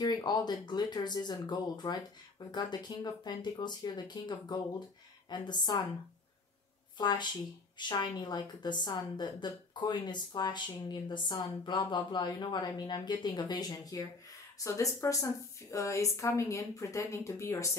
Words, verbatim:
Hearing all that glitters isn't gold, right? We've got the King of Pentacles here, the King of Gold, and the sun. Flashy, shiny like the sun. The, the coin is flashing in the sun, blah, blah, blah. You know what I mean? I'm getting a vision here. So this person uh, is coming in pretending to be your